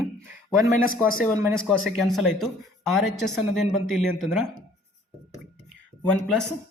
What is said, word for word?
One minus cos A one minus cos A cancel ಆಯಿತು. R H S ಅನ್ನೋದೇನು ಬಂತು ಇಲ್ಲಿ ಅಂತಂದ್ರೆ ಒನ್ ಪ್ಲಸ್